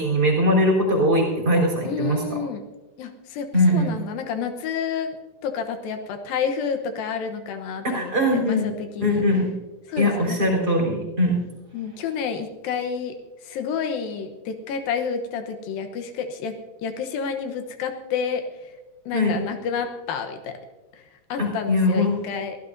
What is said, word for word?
に恵まれることが多いってガイドさん言ってました。うん。いや、そう、やっぱそうなんだ。なんか夏とかだとやっぱ台風とかあるのかなと思って、場所的に。うんうん。いや、おっそうですよね。しゃる通り。うん。うん、去年一回すごいでっかい台風来た時屋久島や屋久島にぶつかってなんか亡はい。くなったみたいなあったあ、んですよ一いや、ほん、回。